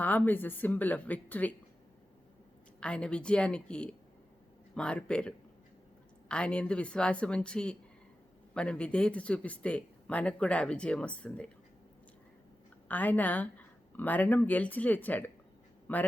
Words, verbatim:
Palm is a symbol of victory. ఆయన విజయానికి మారుపేరు. ఆయన యందు విశ్వాసం ఉంచి మనం విధేయత చూపిస్తే మనకు కూడా ఆ విజయం వస్తుంది. ఆయన మరణం గెలిచి లేచాడు.